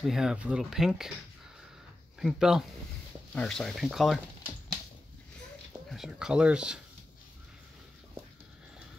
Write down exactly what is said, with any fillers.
We have little pink, pink bell, or sorry, pink collar. There's our colors.